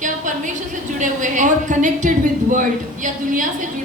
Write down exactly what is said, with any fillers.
क्या परमेश्वर से जुड़े हुए हैं और कनेक्टेड विद वर्ल्ड या दुनिया से जुड़े